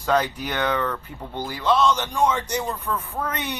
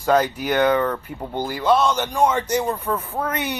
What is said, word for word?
idea, or people believe, oh, the North, they were for free.